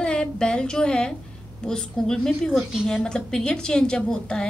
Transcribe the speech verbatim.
है बेल जो है वो स्कूल में भी होती है, मतलब पीरियड चेंज जब होता है